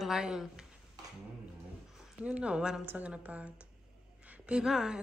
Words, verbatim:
Lighting. Mm-hmm. You know what I'm talking about. Babe, hi.